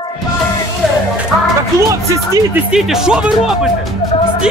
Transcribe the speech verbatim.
Та хлопці, стійте, стійте, що ви робите?